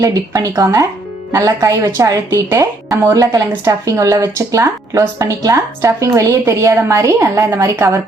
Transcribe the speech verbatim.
Tip பண்ணிக்கோங்க. நல்லா கை வச்சு அழுத்திட்டு நம்ம உருளைக்கிழங்கு ஸ்டஃபிங் உள்ள வச்சுக்கலாம். க்ளோஸ் பண்ணிக்கலாம். ஸ்டஃபிங் வெளியே தெரியாத மாதிரி நல்லா இந்த மாதிரி கவர்